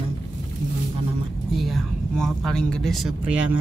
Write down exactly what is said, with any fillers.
tanaman. Iya, mall paling gede sepriangan.